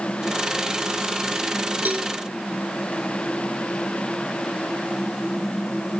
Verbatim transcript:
(no speech)